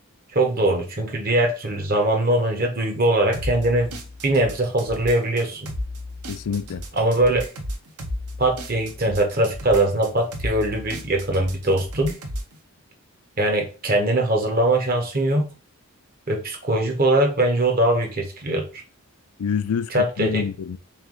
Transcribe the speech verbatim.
Çok doğru. Çünkü diğer türlü zamanlı olunca duygu olarak kendini bir nebze hazırlayabiliyorsun. Kesinlikle. Ama böyle pat diye gitti mesela trafik kazasında pat diye öldü bir yakının, bir dostun. Yani kendini hazırlama şansın yok. Ve psikolojik olarak bence o daha büyük etkiliyordur. Yüzde yüz Çat dedi. katılıyorum.